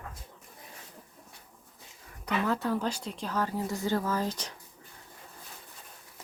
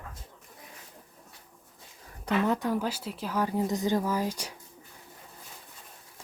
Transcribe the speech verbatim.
Томати, бачите, які гарні дозрівають.